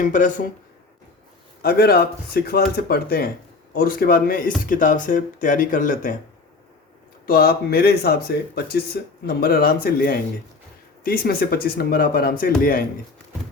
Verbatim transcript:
Impress हूँ। अगर आप सिखवाल से पढ़ते हैं और उसके बाद में इस किताब से तैयारी कर लेते हैं तो आप मेरे हिसाब से पच्चीस नंबर आराम से ले आएंगे, तीस में से पच्चीस नंबर आप आराम से ले आएंगे।